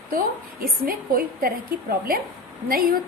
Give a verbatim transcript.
तो इसमें कोई तरह की प्रॉब्लम नहीं होती।